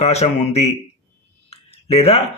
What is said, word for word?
అవకాశం ఉంది. లేదా